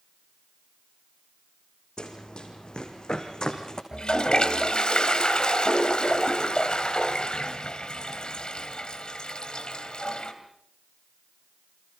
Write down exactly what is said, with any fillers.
(no speech)